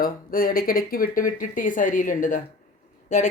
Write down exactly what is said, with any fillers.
ഇത് ഇടയ്ക്കിടയ്ക്ക് വിട്ട് വിട്ടിട്ട് ഈ സാരിയിലുണ്ട്. ഇതാ ഇത്